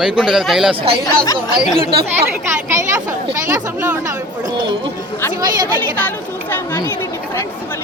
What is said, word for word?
వైకుంఠ కదా కైలాసం కైలాసంలో ఉన్నాం ఇప్పుడు శివయ్య దళితాలు చూసాం కానీ ఇది డిఫరెంట్